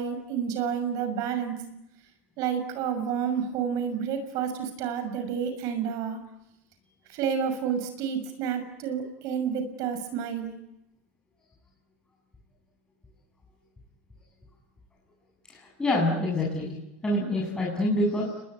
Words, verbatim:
enjoying the balance, like a warm homemade breakfast to start the day and a flavorful street snack to end with a smile. Yeah, exactly. I mean, if I think deeper,